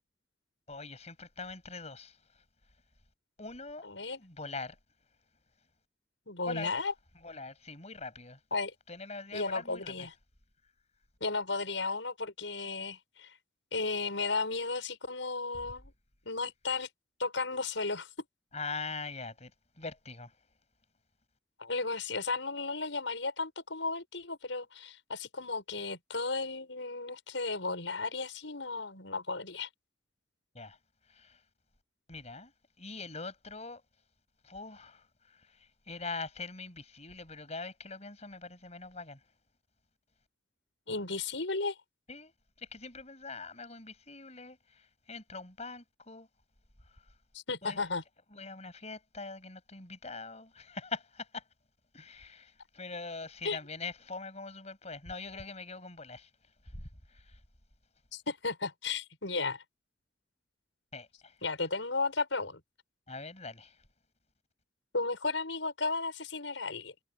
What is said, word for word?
Oh, yo siempre estaba entre dos. Uno, A ver, volar. Volar, volar. volar, sí, muy rápido. Ay, Tener la habilidad de yo no volar muy rápido. podría. Yo no podría uno porque eh, me da miedo así como no estar tocando suelo, Ah, ya, te- vértigo. algo así. O sea, no, no le llamaría tanto como vértigo, pero así como que todo el este de volar y así no, no podría. Ya. Mira. Y el otro, uf, era hacerme invisible, pero cada vez que lo pienso me parece menos bacán. Invisible, Sí, es que siempre pensaba, "Ah, me hago invisible, entro a un banco, voy a, voy a una fiesta que no estoy invitado". Pero sí, también es fome como superpoder. No, yo creo que me quedo con volar. ya, Sí. ya te tengo otra pregunta. A ver, dale. Tu mejor amigo acaba de asesinar a alguien.